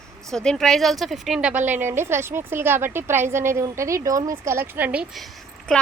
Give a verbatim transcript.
So దీని price also fifteen double nine అండి. Fresh మిక్స్లు కాబట్టి ప్రైస్ అనేది ఉంటుంది. డోంట్ మిస్ కలెక్షన్ అండి.